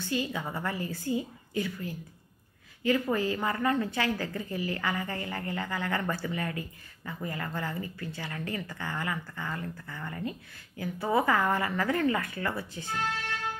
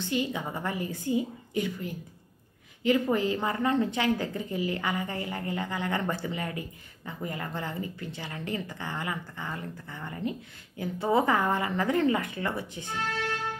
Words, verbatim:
గబగబా లేచి వెళ్ళిపోయింది. వెళ్ళిపోయి మర్నాడు నుంచి ఆయన దగ్గరికి వెళ్ళి అలాగా ఇలాగ ఇలాగ అలాగని బతిమలాడి నాకు ఎలాగోలాగని ఇప్పించాలండి, ఇంత కావాలి అంత కావాలి ఇంత కావాలని ఎంతో కావాలన్నది రెండు లక్షల్లోకి వచ్చేసింది.